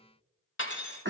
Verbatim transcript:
(no speech)